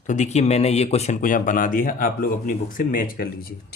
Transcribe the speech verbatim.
तो देखिए मैंने ये क्वेश्चन को यहाँ बना दिया है, आप लोग अपनी बुक से मैच कर लीजिए।